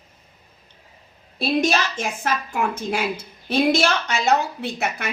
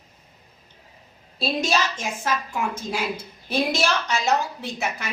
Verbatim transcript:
India a subcontinent. India along with the country